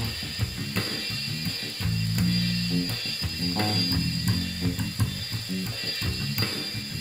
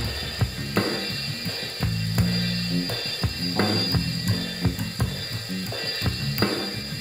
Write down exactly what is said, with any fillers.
(no speech)